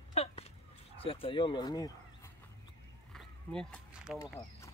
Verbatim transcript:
Sieltä Jomi, mira. Mira, vamos a